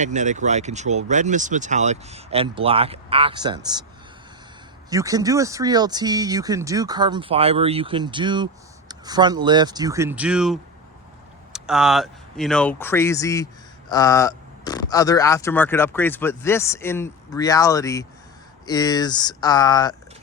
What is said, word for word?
magnetic ride control, red mist metallic, and black accents. You can do a three L T, you can do carbon fiber, you can do front lift, you can do, uh, you know, crazy uh, other aftermarket upgrades, but this in reality is uh,